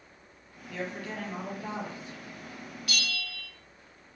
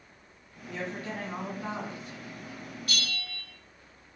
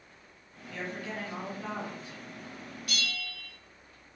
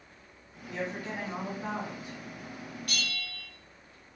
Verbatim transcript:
You're forgetting all about it.